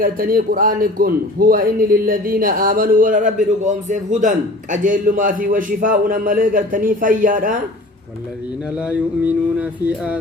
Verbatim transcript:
قالتني قرآن كن هو إن للذين آمنوا ورب رقهم سيف هدى أجل ما في وشفاء نمالي قالتني فيارا والذين لا يؤمنون في آذان